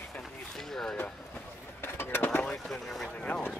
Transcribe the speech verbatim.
Washington, D C area, here in Arlington and everything else.